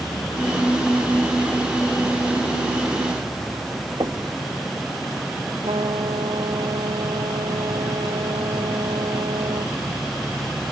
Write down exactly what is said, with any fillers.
(no speech)